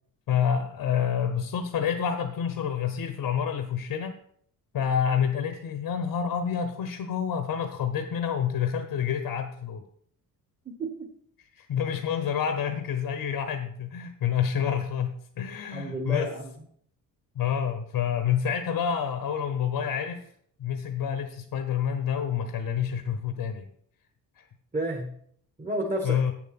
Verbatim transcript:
فبالصدفه لقيت واحده بتنشر الغسيل في العماره اللي في وشنا. فقامت قالت لي يا نهار ابيض خش جوه، فانا اتخضيت منها وقمت دخلت جريت قعدت في الاوضه. ده مش منظر واحد هينقذ اي واحد من الاشرار خالص. الحمد لله يا بس عم. اه فمن ساعتها بقى اول ما بابايا عرف مسك بقى لبس سبايدر مان ده وما خلانيش اشوفه تاني. فاهم. موت نفسك. اه